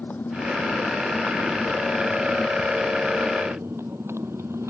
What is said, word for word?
(no speech)